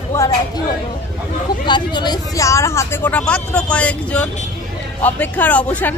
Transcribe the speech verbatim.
আর একই হলো, খুব কাছে চলে এসেছি। আর হাতে গোনা মাত্র কয়েকজন, অপেক্ষার অবসান